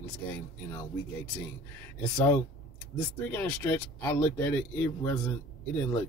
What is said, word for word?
this game in uh, week eighteen. And so this three game stretch, I looked at it, it wasn't, it didn't look